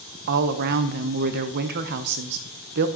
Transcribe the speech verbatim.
All around them were their winter houses, built